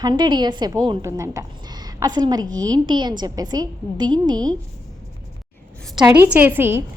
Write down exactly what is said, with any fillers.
Hundred years above ఉంటుందంట. అసలు మరి ఏంటి అని చెప్పేసి దీన్ని స్టడీ చేసి